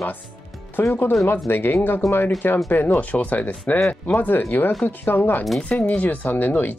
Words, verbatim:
ます。ということで、まずね、減額マイルキャンペーンの詳細ですね。まず予約期間がにせんにじゅうさんねんのい